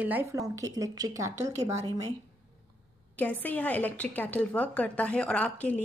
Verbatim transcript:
life long की electric kettle के बारे में, कैसे यह इलेक्ट्रिक केटल वर्क करता है और आपके लिए